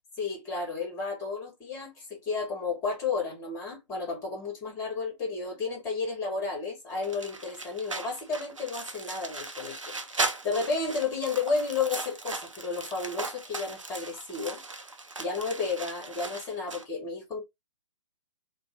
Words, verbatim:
Sí, claro, él va todos los días, que se queda como cuatro horas nomás. Bueno, tampoco es mucho más largo el periodo. Tienen talleres laborales, a él no le interesa ni uno. Básicamente no hace nada en el colegio. De repente lo pillan de bueno y logra hacer cosas, pero lo fabuloso es que ya no está agresivo, ya no me pega, ya no hace nada, porque mi hijo